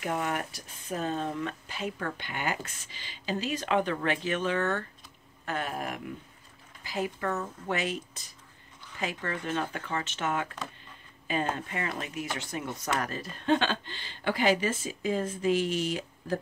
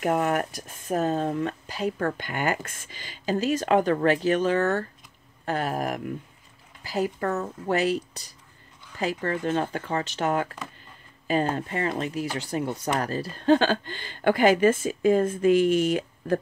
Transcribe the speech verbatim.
got some paper packs, and these are the regular um, paper weight paper. They're not the cardstock, and apparently these are single-sided. Okay, this is the the